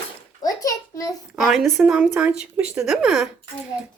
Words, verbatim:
O çekmişti. Aynısından bir tane çıkmıştı değil mi? Evet.